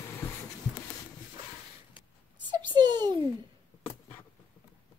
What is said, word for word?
Simpson.